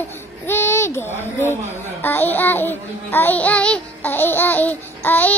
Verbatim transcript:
रे गे रे आई आई आई आई आई आई आई